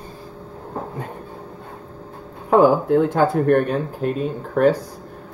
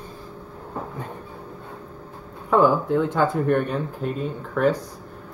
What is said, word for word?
Hello, Daily Tattoo here again, Katie and Chris.